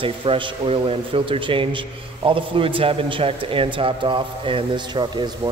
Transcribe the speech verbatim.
A fresh oil and filter change. All the fluids have been checked and topped off, and this truck is one